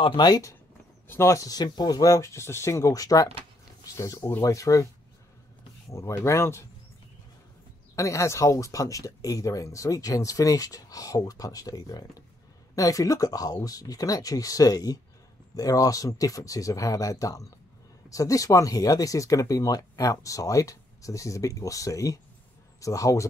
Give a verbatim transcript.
I've made. It's nice and simple as well. It's just a single strap, just goes all the way through, all the way round, and it has holes punched at either end. So each end's finished, holes punched at either end. Now if you look at the holes, you can actually see there are some differences of how they're done. So this one here, this is going to be my outside, so this is the bit you'll see. So the holes are